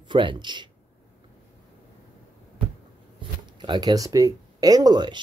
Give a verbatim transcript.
French. I can speak English.